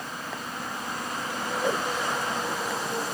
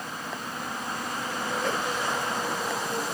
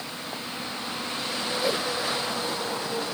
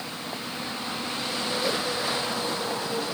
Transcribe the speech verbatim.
(no speech)